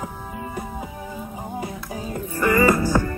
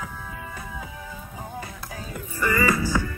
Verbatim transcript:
face.